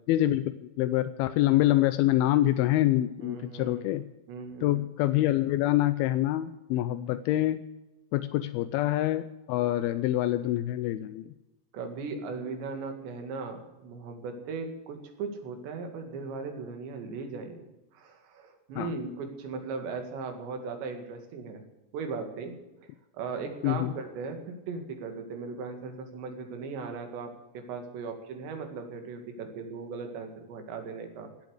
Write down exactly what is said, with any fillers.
जी, जी, बिल्कुल, बिल्कुल, एक बार काफ़ी लंबे-लंबे असल में नाम भी तो हैं इन हुँ, पिक्चरों हुँ। के। हुँ, तो हुँ। कभी अलविदा ना कहना, मोहब्बतें, कुछ-कुछ होता है और दिलवाले दुल्हनिया ले जाएँगे। कभी अलविदा ना कहना, मोहब्बतें कुछ-कुछ होता है और दिलवाले दुल्हनिया ले जाएँगे। हाँ। हुँ, कुछ मतलब ऐसा बहुत ज़्यादा इंटरेस्टिंग है। कोई बात नहीं। अ, एक हुँ, काम हुँ। करते हैं फ़िफ़्टी फ़िफ़्टी कर देते हैं। मेरे को आंसर इसका समझ में तो नहीं आ रहा है, तो आपके पास कोई ऑप्शन है मतलब फ़िफ़्टी फ़िफ़्टी करके दो गलत आंसर को हटा देने का?